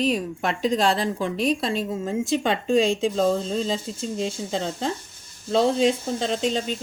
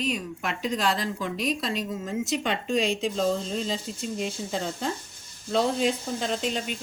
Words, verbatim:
పట్టుది కాదనుకోండి, కానీ మంచి పట్టు అయితే బ్లౌజులు ఇలా స్టిచ్చింగ్ చేసిన తర్వాత బ్లౌజ్ వేసుకున్న తర్వాత ఇలా